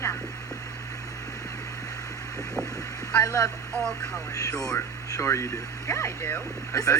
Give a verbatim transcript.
Yeah. I love all colors. Sure, sure you do. Yeah, I do. I this is